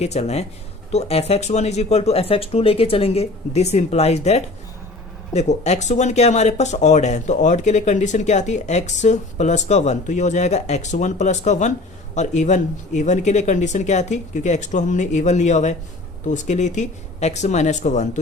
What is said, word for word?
के चलना है तो F x one is equal to F x to लेके चलेंगे। दिस इंप्लाइज दैट, देखो एक्स वन क्या हमारे पास ऑड है, तो ऑड के लिए कंडीशन क्या आती है एक्स प्लस का वन, तो ये हो जाएगा एक्स वन प्लस का वन। और इवन इवन के लिए कंडीशन क्या थी, क्योंकि एक्स टू हमने इवन लिया हुआ है तो उसके लिए थी एक्स माइनस का वन। तो